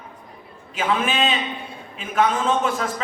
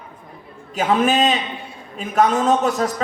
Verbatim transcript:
कि हमने इन कानूनों को सस्पेंड